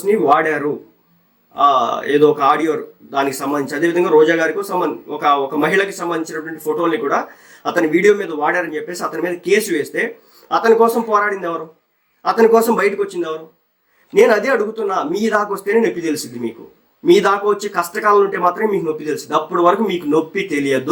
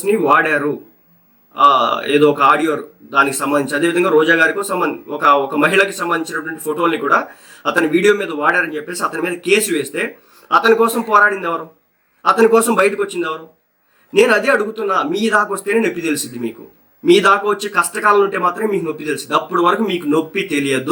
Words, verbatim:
ని వాడారు ఏదో ఒక ఆడియో దానికి సంబంధించి. అదేవిధంగా రోజా గారికి సంబంధ ఒక ఒక మహిళకి సంబంధించినటువంటి ఫోటోల్ని కూడా అతని వీడియో మీద వాడారని చెప్పేసి అతని మీద కేసు వేస్తే అతని కోసం పోరాడింది ఎవరు? అతని కోసం బయటకు వచ్చింది ఎవరు? నేను అదే అడుగుతున్నా. మీ దాకా వస్తేనే నొప్పి తెలిసింది మీకు. మీ దాకా వచ్చే కష్టకాలం ఉంటే మాత్రమే మీకు నొప్పి తెలిసింది. అప్పటి వరకు మీకు నొప్పి తెలియదు.